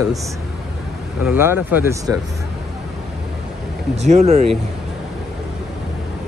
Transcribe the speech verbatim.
and a lot of other stuff, jewelry.